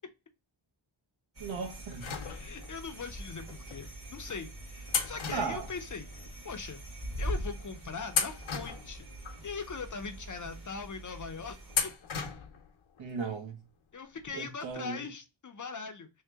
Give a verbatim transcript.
Nossa. Eu não vou te dizer porquê. Não sei. Só que ah. aí eu pensei, poxa, eu vou comprar da fonte. E aí quando eu tava em Chinatown, em Nova York... Não. Eu fiquei eu indo tô... atrás do baralho.